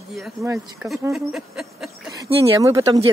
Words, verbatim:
Мальчиков. Не-не, мы потом